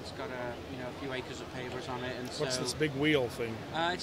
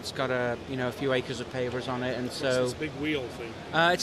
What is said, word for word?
It's got a you know a few acres of pavers on it, and so what's this big wheel thing? Uh, it's